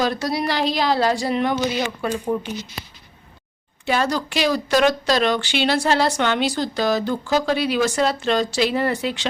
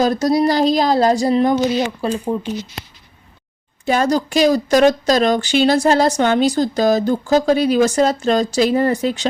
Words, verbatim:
कर्तनींनाही आला जन्मभरी अक्कलकोटी. त्या दुःखे उत्तरोत्तर क्षीण झाला स्वामीसुत. दुःख करी दिवसरात्र चैन नसे क्षण.